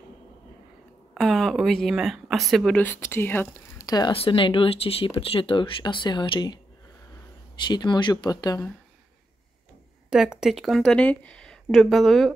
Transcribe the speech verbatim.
A uvidíme. Asi budu stříhat. To je asi nejdůležitější, protože to už asi hoří. Šít můžu potom. Tak teď tady dobaluju